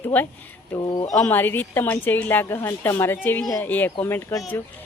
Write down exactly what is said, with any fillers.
હોય તો અમારી રીત તમને જેવી લાગે અને તમારે જેવી છે એ કોમેન્ટ કરજો।